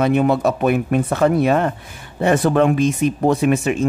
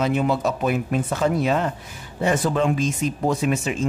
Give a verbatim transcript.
nyo mag-appointment sa kanya dahil sobrang busy po si Mister